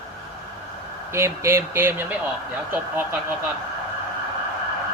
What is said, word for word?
เกมเกมเกมยังไม่ออกเดี๋ยวจบออกก่อนออกก่อน